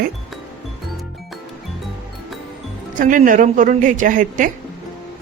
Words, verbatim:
चांगले नरम करून घ्यायचे आहेत ते.